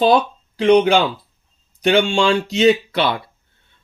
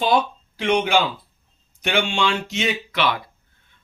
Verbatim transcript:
सौ kilogram द्रव्यमानकीय car